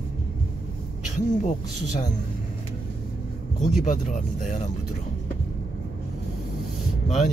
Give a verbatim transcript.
천복수산 고기 받으러 갑니다. 연안부두로.